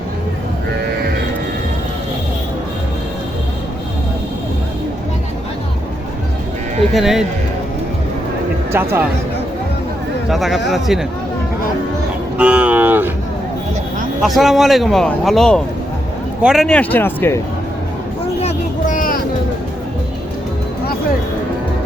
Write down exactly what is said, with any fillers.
এখানে চাচা চাচাকে আপনারা চিনেন? আসসালামু আলাইকুম বাবা, ভালো? কয়টা নিয়ে আসছেন আজকে?